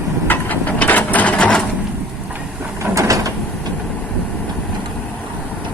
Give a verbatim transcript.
(no speech)